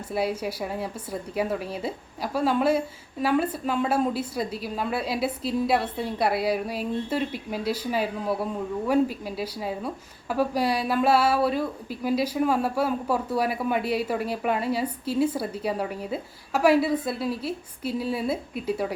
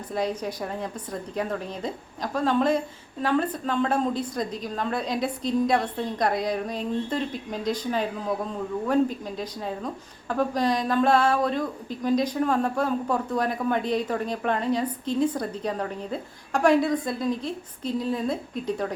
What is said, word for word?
മനസ്സിലായ ശേഷമാണ് ഞാൻ ഇപ്പോൾ ശ്രദ്ധിക്കാൻ തുടങ്ങിയത്. അപ്പോൾ നമ്മൾ നമ്മൾ നമ്മുടെ മുടി ശ്രദ്ധിക്കും. നമ്മുടെ എൻ്റെ സ്കിന്നിൻ്റെ അവസ്ഥ നിങ്ങൾക്ക് അറിയാമായിരുന്നു, എന്തൊരു പിഗ്മെൻറ്റേഷൻ ആയിരുന്നു, മുഖം മുഴുവൻ പിഗ്മെൻറ്റേഷൻ ആയിരുന്നു. അപ്പോൾ നമ്മൾ ആ ഒരു പിഗ്മെൻറ്റേഷൻ വന്നപ്പോൾ നമുക്ക് പുറത്തു പോകാനൊക്കെ മടിയായി തുടങ്ങിയപ്പോഴാണ് ഞാൻ സ്കിന്ന് ശ്രദ്ധിക്കാൻ തുടങ്ങിയത്. അപ്പോൾ അതിൻ്റെ റിസൾട്ട് എനിക്ക് സ്കിന്നിൽ നിന്ന് കിട്ടി തുടങ്ങി.